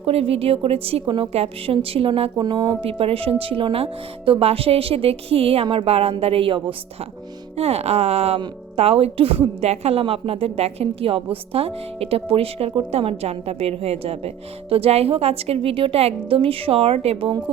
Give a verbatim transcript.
করে ভিডিও করেছি, কোনো ক্যাপশন ছিল না, কোনো প্রিপারেশন ছিল না। তো বাসায় এসে দেখি আমার বারান্দার এই অবস্থা। হ্যাঁ, তাও একটু দেখালাম আপনাদের, দেখেন কি অবস্থা। এটা পরিষ্কার করতে আমার জানটা বের হয়ে যাবে। তো যাই হোক, আজকের ভিডিওটা একদমই শর্ট এবং খুব